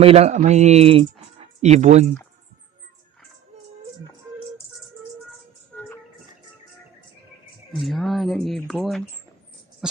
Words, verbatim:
May lang may ibon. Ayan, yung ibon.